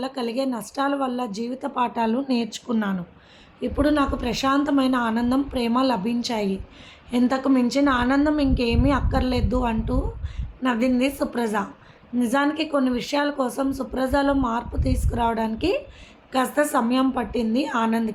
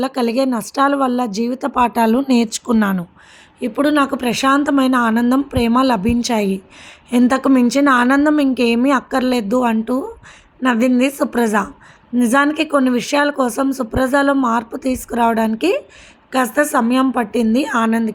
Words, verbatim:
వల్ల కలిగే నష్టాల వల్ల జీవిత పాఠాలు నేర్చుకున్నాను. ఇప్పుడు నాకు ప్రశాంతమైన ఆనందం, ప్రేమ లభించాయి. ఇంతకు మించిన ఆనందం ఇంకేమీ అక్కర్లేదు అంటూ నవ్వింది సుప్రజ. నిజానికి కొన్ని విషయాల కోసం సుప్రజలో మార్పు తీసుకురావడానికి కాస్త సమయం పట్టింది ఆనంద్.